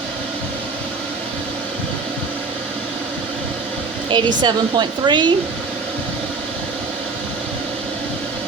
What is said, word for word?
eighty-seven point three.